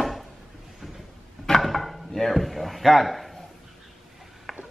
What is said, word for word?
There we go. Got it.